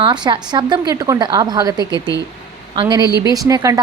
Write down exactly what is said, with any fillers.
ആർഷ ശബ്ദം കേട്ടുകൊണ്ട് ആ ഭാഗത്തേക്ക് എത്തി. അങ്ങനെ ലിബേഷിനെ കണ്ട